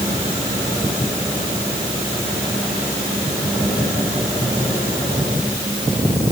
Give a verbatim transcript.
(no speech)